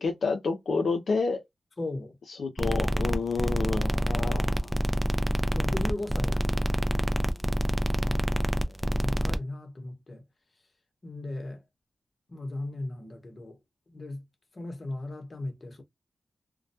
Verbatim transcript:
けたところで、そう。その、うーん、ろくじゅうごさい若いなと思って、んで、もう残念なんだけど、で、その人の改めてそ